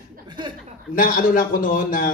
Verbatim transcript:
na ano lang ko noon na